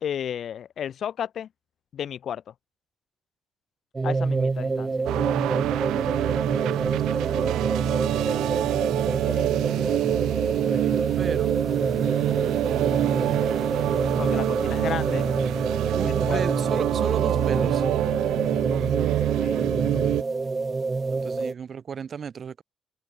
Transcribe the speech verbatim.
eh, el zócate de mi cuarto. A esa mismita distancia. Pero porque la cocina es grande. Un pelo, solo, solo dos pelos. Entonces hay que comprar cuarenta metros de